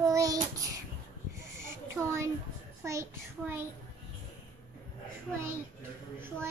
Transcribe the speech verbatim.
Wait, turn, wait, wait, wait, wait.